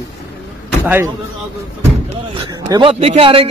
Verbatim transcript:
भाई हिम्मत नहीं क्या रहे